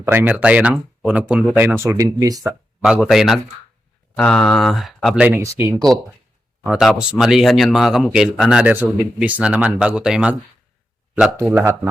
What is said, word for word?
primer tayo ng o nagpundo tayo ng solvent base bago tayo nag uh, apply ng skin coat. O, tapos malihan yan mga kamukil, another solvent base na naman bago tayo mag flat to lahat na